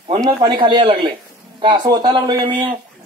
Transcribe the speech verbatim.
म्हणूनच पाणी खाली यायला लागले का असं होता लागलोय मी